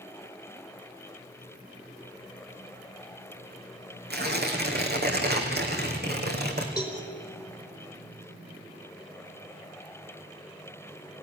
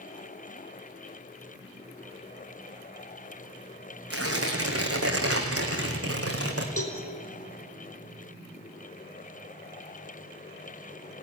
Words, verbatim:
(no speech)